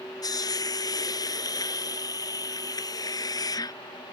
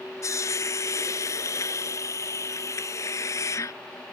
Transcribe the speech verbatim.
(no speech)